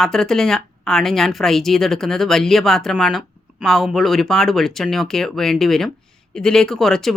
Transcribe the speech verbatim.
പാത്രത്തിൽ ആണ് ഞാൻ ഫ്രൈ ചെയ്തെടുക്കുന്നത്. വലിയ പാത്രമാണ് ആവുമ്പോൾ ഒരുപാട് വെളിച്ചെണ്ണയൊക്കെ വേണ്ടി വരും. ഇതിലേക്ക് കുറച്ച്